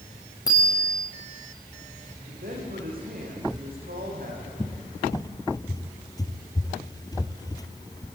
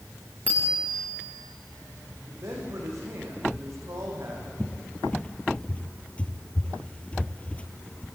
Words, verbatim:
Then put his hand in his tall hat.